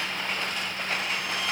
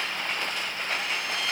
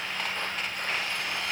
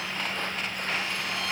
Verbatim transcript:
(no speech)